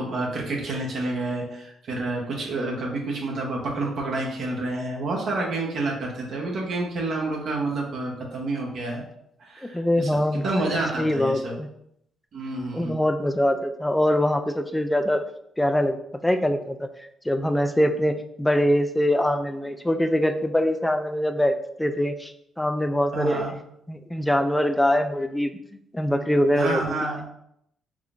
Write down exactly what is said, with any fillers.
ब क्रिकेट खेलने चले गए, फिर कुछ अ, कभी कुछ मतलब पकड़म-पकड़ाई खेल रहे हैं, बहुत सारा गेम खेला करते थे। अभी तो गेम खेलना हम लोग का मतलब खत्म ही हो गया है। अरे ये सब हाँ कितना भाई, मज़ा आता सही था ये बात सब। है। हुँ, हुँ, हुँ। बहुत मज़ा आता था और वहाँ पे सबसे ज़्यादा प्यारा लग पता है क्या लगता था? जब हम ऐसे अपने बड़े से आँगन में छोटे से घर के बड़े से आँगन में जब बैठते थे, सामने बहुत हाँ, सारे हाँ। अ, जानवर गाय, मुर्गी, बकरी वगैरह हाँ, रहती थी। हाँ।